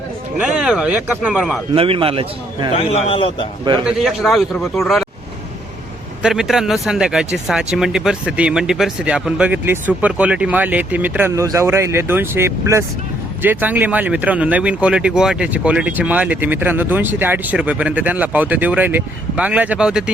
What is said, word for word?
नाही एकच नंबर माल, नवीन मालाची चांगला माल होता. बरं त्याचे एकशे दहा वीस रुपये तोड राहिला. तर मित्रांनो संध्याकाळची सहाची मंडी परिस्थिती मंडी परिस्थिती आपण बघितली. सुपर क्वालिटी माल आहे ते मित्रांनो जाऊ राहिले दोनशे प्लस. जे चांगले माल आहे मित्रांनो नवीन क्वालिटी गुवाहाटीची क्वालिटीचे माल आहे ते मित्रांनो दोनशे ते अडीचशे रुपये पर्यंत त्यांना पावत्या देऊ राहिले. बांगलाच्या पावत्या